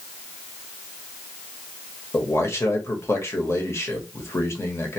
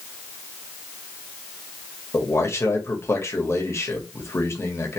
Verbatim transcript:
But why should I perplex your ladyship with reasoning that